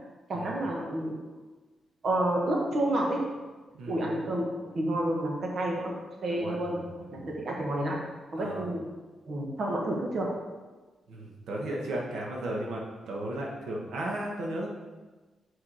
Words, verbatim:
Cá mà, ừm, ờ, ướp chua ngọt ấy. Ui, ăn với Ừm. cơm thì ngon luôn, nó cay cay nữa, phê Uầy. luôn. Đấy, tớ thích ăn cái món đấy lắm. Không biết, Ờ. ừm, ừm, Thông đã thử thức chưa? Ừm, tớ thì lại chưa ăn cá bao giờ nhưng mà tớ lại thường à, tớ nhớ rồi.